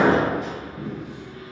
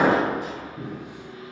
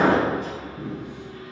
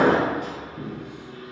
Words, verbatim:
(no speech)